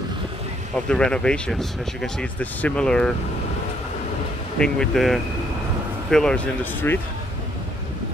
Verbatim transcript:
of the renovations. As you can see, it's the similar thing with the pillars in the street.